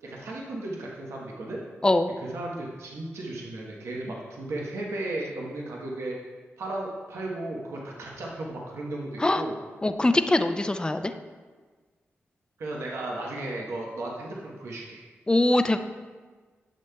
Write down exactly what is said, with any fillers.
약간 사기꾼들 같은 사람도 있거든? 근데 어. 그 사람들은 진짜 조심해야 돼. 걔네들 막 두 배, 세 배 넘는 가격에 팔아, 팔고 그걸 다 가짜 펴고 막 그런 경우도 있고. 어, 그럼 티켓 어디서 사야 돼? 그래서 내가 나중에 이거 너한테 핸드폰 보여줄게. 오, 대,